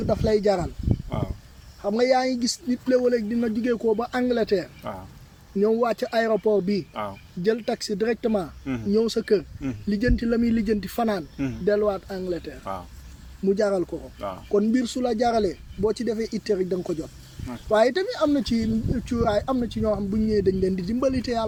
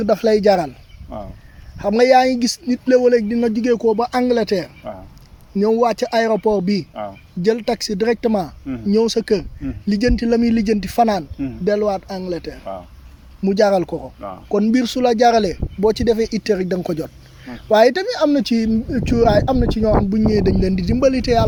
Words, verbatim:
daf lay jaral xam nga yaa ngi gis nit léeg-léeg dina jógee ko ba Angleterre ñëw wàcc aéroport bi jël taxi directement ñëw sa kër lijjanti la muy lijjanti fanaan delluwaat Angleterre mu jaral ko ko kon mbir su la jaralee boo ci defee itte rek da nga ko jot waaye tamit am na ci cuuraay am na ci ñoo xam bu ñëwee dañ leen di dimbali te yàlla